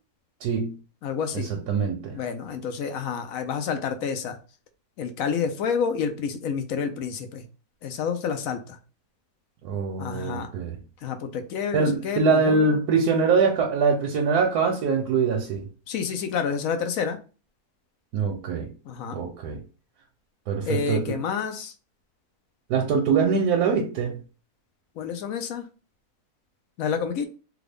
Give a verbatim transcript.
Sí, algo así. exactamente. Bueno, entonces, ajá, ahí vas a saltarte esa. El cáliz de fuego y el, pri- el misterio del príncipe. Esas dos te las saltas. Ok. Ajá. Ajá, punto de quiebre, no sé El- qué. la Pum, pum. del prisionero de Azka- la del prisionero de Azkaban sí va incluida, sí. Sí, sí, sí, claro, esa es la tercera. Ok, Ajá. ok, Eh, ¿qué perfecto. más? ¿Las tortugas ninja la viste? ¿Cuáles son esas? ¿Las de la Comic?